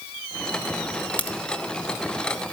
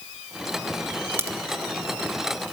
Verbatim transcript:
(no speech)